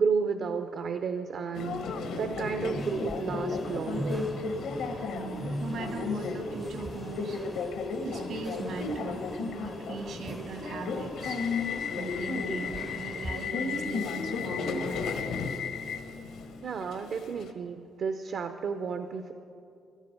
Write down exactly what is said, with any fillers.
grow without guidance, and that kind of growth lasts longer. No matter what the future holds, the space matter will reshape the habits, the thinking, the carry these lessons forward. Yeah, definitely. This chapter won't be